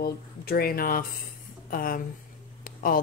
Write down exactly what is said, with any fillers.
We'll drain off um, all